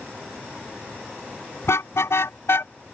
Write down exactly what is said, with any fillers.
(no speech)